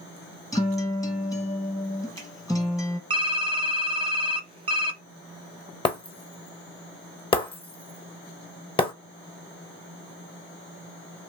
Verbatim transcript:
(no speech)